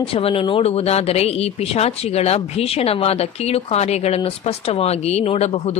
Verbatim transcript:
ಪ್ರಪಂಚವನ್ನು ನೋಡುವುದಾದರೆ ಈ ಪಿಶಾಚಿಗಳ ಭೀಷಣವಾದ ಕೀಳು ಕಾರ್ಯಗಳನ್ನು ಸ್ಪಷ್ಟವಾಗಿ ನೋಡಬಹುದು.